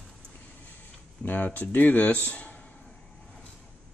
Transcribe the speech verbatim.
Now to do this,